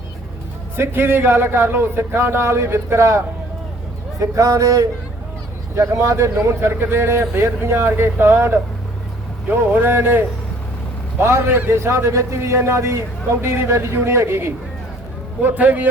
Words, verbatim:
ਸਿੱਖੀ ਦੀ ਗੱਲ ਕਰ ਲਓ, ਸਿੱਖਾਂ ਨਾਲ ਵੀ ਵਿਤਕਰਾ, ਸਿੱਖਾਂ ਦੇ ਜ਼ਖਮਾਂ ਦੇ ਲੂਣ ਛਿੜਕਦੇ ਨੇ, ਬੇਅਦਬੀਆਂ ਵਰਗੇ ਕਾਂਡ ਜੋ ਹੋ ਰਹੇ ਨੇ। ਬਾਹਰਲੇ ਦੇਸ਼ਾਂ ਦੇ ਵਿੱਚ ਵੀ ਇਹਨਾਂ ਦੀ ਕੌਡੀ ਦੀ ਵੈਲਿਊ ਨਹੀਂ ਹੈਗੀ, ਉੱਥੇ ਵੀ